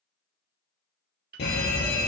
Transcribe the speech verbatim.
(no speech)